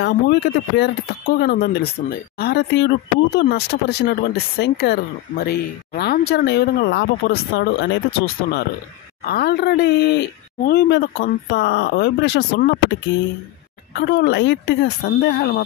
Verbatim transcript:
ఆ మూవీకి అయితే ప్రియారిటీ తక్కువగానే ఉందని తెలుస్తుంది. భారతీయుడు టూతో నష్టపరిచినటువంటి శంకర్ మరి రామ్ చరణ్ ఏ విధంగా లాభపరుస్తాడు అనేది చూస్తున్నారు. ఆల్రెడీ మూవీ మీద కొంత వైబ్రేషన్స్ ఉన్నప్పటికీ ఎక్కడో లైట్గా సందేహాలు